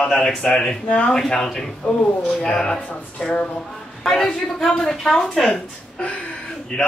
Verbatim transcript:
Not that exciting. No? Accounting. Oh, yeah, yeah, that sounds terrible. Why did you become an accountant? You know